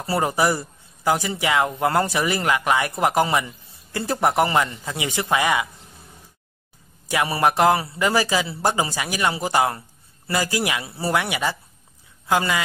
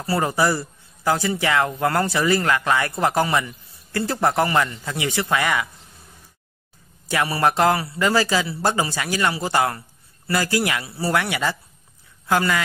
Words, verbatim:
mua đầu tư. Toàn xin chào và mong sự liên lạc lại của bà con mình. Kính chúc bà con mình thật nhiều sức khỏe ạ. À. Chào mừng bà con đến với kênh Bất động sản Vĩnh Long của Toàn, nơi ký nhận mua bán nhà đất. Hôm nay